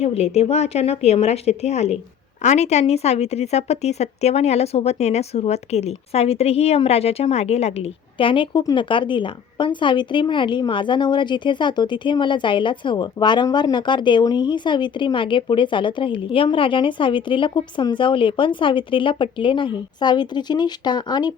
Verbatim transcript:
ठेवले तेव्हा अचानक यमराज तेथे आले आणि त्यांनी सावित्रीचा पती सत्यवान याला सोबत नेण्यास सुरुवात केली. सावित्री ही यमराजाच्या मागे लागली. त्याने खूप नकार दिला, पण सावित्री म्हणाली, माझा नवरा जिथे जातो तिथे मला जायलाच हवं. वारंवार नकार देऊनही सावित्री मागे पुढे चालत राहिली. यमराजाने सावित्रीला खूप समजावले, पण सावित्रीला पटले नाही. सावित्रीची निष्ठा आणि